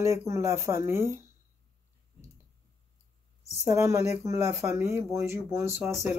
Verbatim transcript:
alaikum la famille. Salam alaikum la famille. Bonjour, bonsoir, c'est